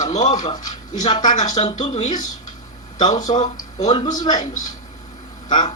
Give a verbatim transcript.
nova e já está gastando tudo isso, então são ônibus velhos, tá?